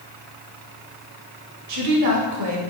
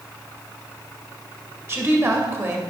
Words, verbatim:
Judy Knott claimed